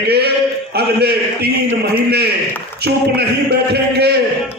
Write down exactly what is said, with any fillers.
अगले तीन महीने चुप नहीं बैठेंगे।